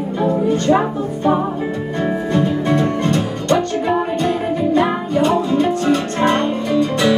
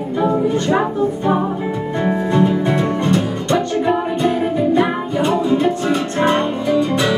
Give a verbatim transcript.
You travel far. What you gonna get if you now you're holding it too tight?